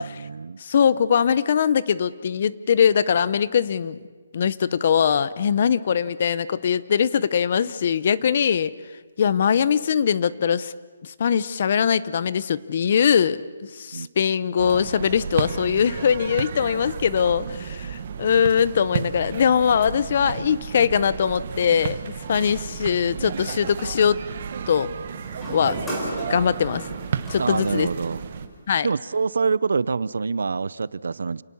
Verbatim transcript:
そう、ここアメリカなんだけどって言ってる、だからアメリカ人の人とかは、え、何これみたいなこと言ってる人とかいますし、逆に、いや、マイアミ住んでんだったらス、スパニッシュ喋らないとダメでしょっていう、スペイン語を喋る人はそういうふうに言う人もいますけど、うーんと思いながら、でもまあ私はいい機会かなと思って、スパニッシュちょっと習得しようとは頑張ってます。ちょっとずつです。あーなるほど。はい。でもそうされることで多分その今おっしゃってたその